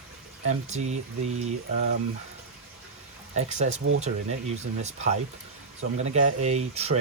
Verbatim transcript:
empty the um, excess water in it using this pipe. So I'm going to get a tray